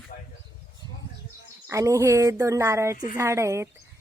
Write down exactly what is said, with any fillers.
आणि हे दोन नारळाची झाड आहेत.